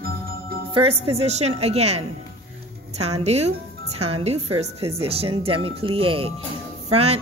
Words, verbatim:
First position again. Tendu, tendu, first position, demi-plie. Front,